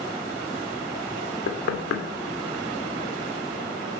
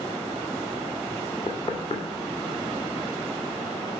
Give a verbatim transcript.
(no speech)